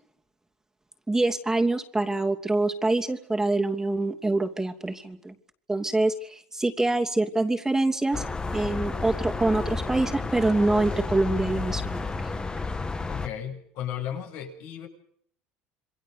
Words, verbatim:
diez años para otros países fuera de la Unión Europea, por ejemplo. Entonces, sí que hay ciertas diferencias en otro, con otros países, pero no entre Colombia y Venezuela, por ejemplo. Ok. Cuando hablamos de I V A,